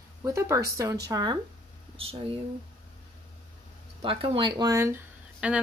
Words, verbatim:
with a birthstone charm. I'll show you. It's a black and white one.